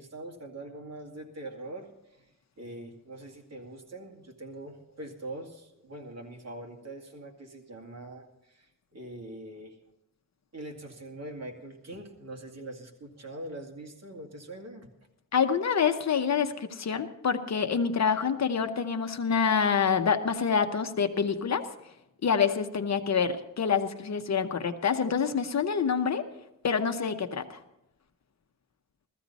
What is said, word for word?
Estaba buscando algo más de terror. Eh, no sé si te gusten. Yo tengo pues dos. Bueno, la mi favorita es una que se llama eh, El exorcismo de Michael King. No sé si la has escuchado, la has visto, ¿no te suena? Alguna vez leí la descripción porque en mi trabajo anterior teníamos una da- base de datos de películas y a veces tenía que ver que las descripciones estuvieran correctas. Entonces me suena el nombre, pero no sé de qué trata.